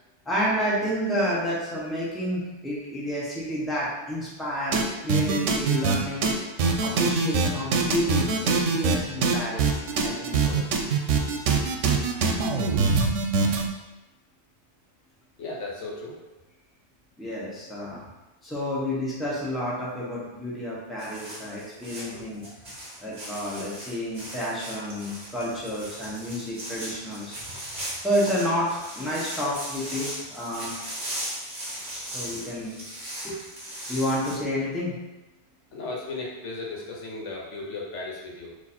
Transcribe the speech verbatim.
And I think uh, that's uh, making it, it a city that inspires creativity, learning, appreciation of beauty, resilience in Paris, I think so. Yeah, that's so true. Yes. Uh, so we discussed a lot of about beauty of Paris, uh, experiencing like uh, like seeing fashion, cultures, and music traditionals. So it's a not nice talk with you. Uh, so we can. You want to say anything? Now it's been a pleasure discussing the beauty of Paris with you.